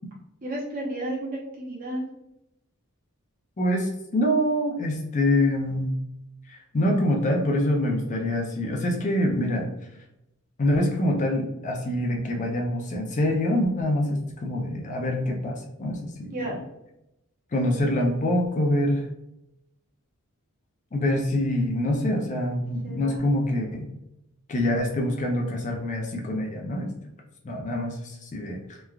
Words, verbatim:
¿Tienes planeada alguna actividad? Pues no, este, no como tal, por eso me gustaría así. O sea, es que, mira, no es como tal así de que vayamos en serio, nada más es como de a ver qué pasa, ¿no? Es así Ya, como conocerla un poco, ver, ver si, no sé, o sea, si se no es da. como que, que ya esté buscando casarme así con ella, ¿no? Este, pues no, nada más es así de.